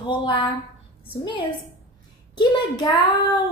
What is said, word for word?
rolar. Isso mesmo. Que legal!